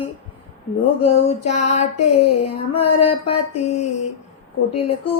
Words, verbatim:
लोग उचाटे अमरपति कुटिल